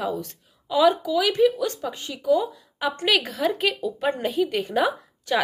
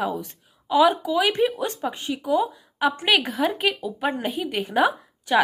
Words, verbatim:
house, और कोई भी उस पक्षी को अपने घर के ऊपर नहीं देखना